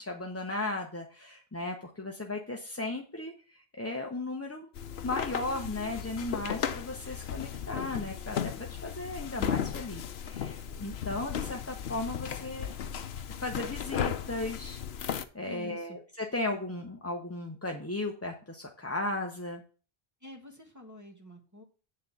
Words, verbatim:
abandonada, né? Porque você vai ter sempre é, um número maior, né, de animais para você se conectar, né? Até para te fazer ainda mais feliz. Então, de certa forma, você fazer visitas. É, você tem algum, algum canil perto da sua casa? É, você falou aí de uma coisa.